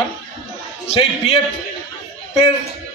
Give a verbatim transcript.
সেই পিএফ এর